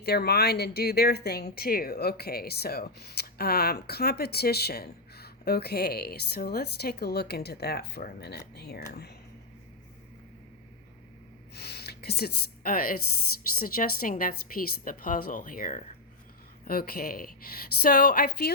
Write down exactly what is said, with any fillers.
their mind and do their thing too. Okay, so um, competition. Okay, so let's take a look into that for a minute here, because it's uh, it's suggesting that's a piece of the puzzle here. Okay, so I feel